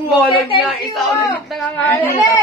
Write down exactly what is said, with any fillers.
Ngồi lần này sao thì